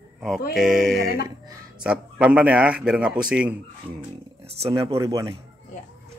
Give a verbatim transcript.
Oke. Okay. Pelan-pelan ya, biar nggak pusing. Hmm, sembilan puluh ribuan nih.